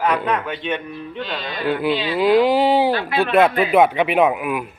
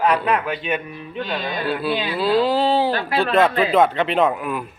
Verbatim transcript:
อาบน้ำไปเย็นยุ่งอะไรสุดยอดสุดยอดครับพี่น้อง